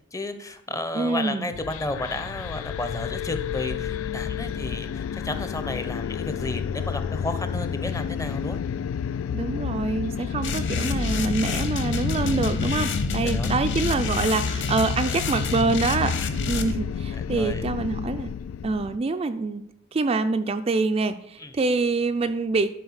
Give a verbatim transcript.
Chứ, ờ, gọi là, ngay Ừm. từ ban đầu mà đã, gọi là, bỏ dở giữa chừng rồi nản ấy, thì chắc chắn là sau này làm những cái việc gì nếu mà gặp cái khó khăn hơn thì biết làm thế nào, đúng không? Đúng rồi, sẽ không có, kiểu mà, mạnh mẽ mà đứng lên được, đúng hông? Đấy, Đây, đó. đó chính là, gọi là, ờ, ăn chắc mặc bền đó. Ừm, À, thì rồi. cho mình hỏi là, ờ, nếu mà, ừm, khi mà mình chọn tiền nè, Ừm. thì mình bị